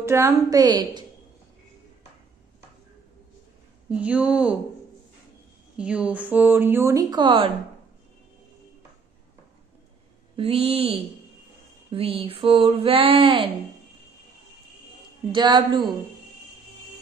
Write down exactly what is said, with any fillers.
trumpet. U. U for unicorn. V. V for van. W.